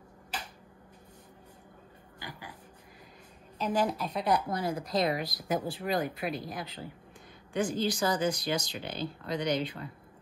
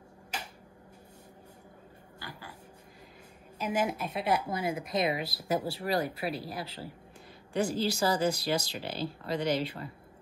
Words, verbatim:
And then I forgot one of the pears that was really pretty, actually. This, you saw this yesterday or the day before.